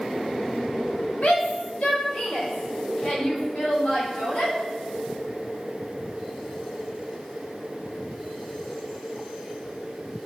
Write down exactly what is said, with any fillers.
Mister Penis, can you fill my donut?